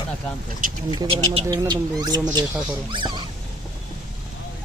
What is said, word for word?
काम कर उनकी तरफ मत देखना, तुम वीडियो में देखा करो।